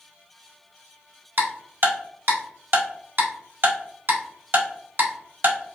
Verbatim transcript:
(no speech)